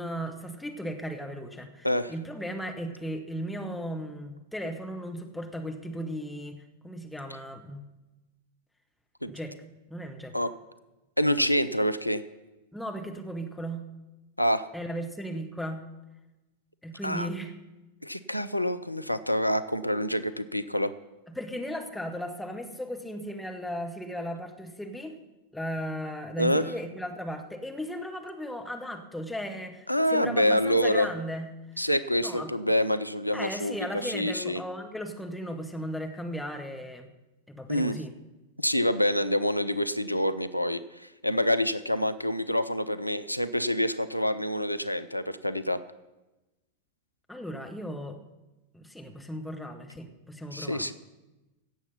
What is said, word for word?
Uh, sta scritto che è carica veloce. Eh, Il problema è che il mio mh, telefono non supporta quel tipo di... come si chiama? quindi... Jack. Non è un jack. oh. E non c'entra perché... No, perché è troppo piccolo. È Ah, la versione piccola. E ah, quindi... che cavolo, come hai fatto a comprare un jack più piccolo? Perché nella scatola stava messo così insieme al... si vedeva la parte U S B la- da Eh? inserire e quell'altra parte. E mi sembrava proprio adatto, cioè Ah, sembrava beh, abbastanza allora, grande. se questo è il No, problema, risolviamo eh sì, alla subito. fine Sì, tengo- ho sì. anche lo scontrino, possiamo andare a cambiare e va bene Mm. così. Sì, va bene, andiamo uno di questi giorni poi. E magari cerchiamo anche un microfono per me, sempre se riesco a trovarne uno decente, eh, per carità. Allora, io sì, ne possiamo parlare, sì, possiamo Sì, provare. sì.